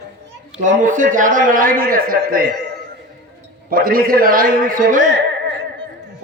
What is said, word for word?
तो हम उससे ज्यादा लड़ाई नहीं रख सकते। पत्नी से लड़ाई हुई सुबह